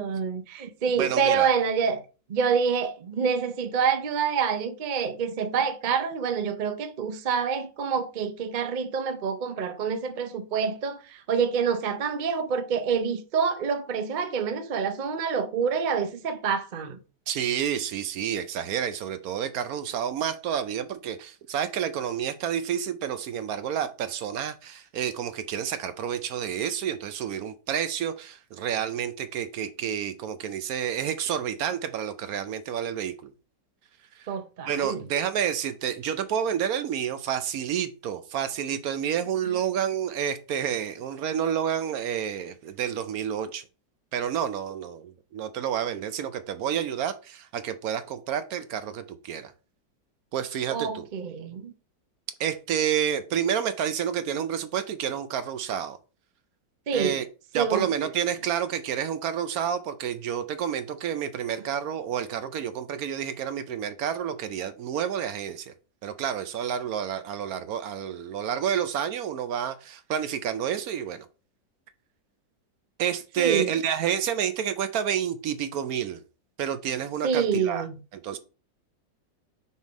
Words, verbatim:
Sí, Bueno, pero mira, bueno, yo, yo dije, necesito ayuda de alguien que, que sepa de carros y bueno, yo creo que tú sabes como que qué carrito me puedo comprar con ese presupuesto. Oye, que no sea tan viejo porque he visto los precios aquí en Venezuela son una locura y a veces se pasan. sí, sí, sí, exagera y sobre todo de carros usados más todavía porque sabes que la economía está difícil, pero sin embargo las personas eh, como que quieren sacar provecho de eso y entonces subir un precio realmente que, que, que como que dice es exorbitante para lo que realmente vale el vehículo. Bueno, Total. déjame decirte, yo te puedo vender el mío, facilito, facilito. El mío es un Logan, este, un Renault Logan eh, del dos mil ocho. Pero no, no, no, no te lo voy a vender, sino que te voy a ayudar a que puedas comprarte el carro que tú quieras. Pues fíjate Ok. tú. Este, primero me está diciendo que tienes un presupuesto y quieres un carro usado. Sí, Eh, ya por lo sí. menos tienes claro que quieres un carro usado porque yo te comento que mi primer carro o el carro que yo compré que yo dije que era mi primer carro lo quería nuevo de agencia. Pero claro, eso a, largo- a lo largo, a lo largo de los años uno va planificando eso y bueno. Este, el Sí, de agencia me dijiste que cuesta veintipico mil, pero tienes una cantidad. sí. Entonces,